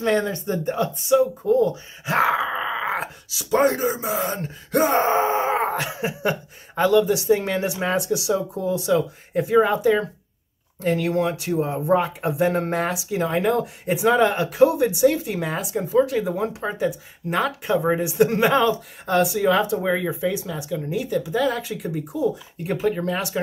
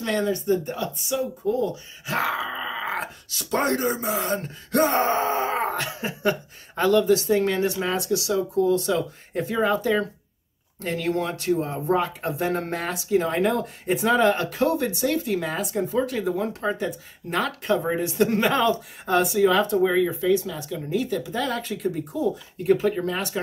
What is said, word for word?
Man, there's the, oh, it's so cool. Ha! Spider-Man! Ha! I love this thing, man. This mask is so cool. So if you're out there and you want to uh, rock a Venom mask, you know, I know it's not a, a COVID safety mask. Unfortunately, the one part that's not covered is the mouth, uh, so you'll have to wear your face mask underneath it. But that actually could be cool. You could put your mask on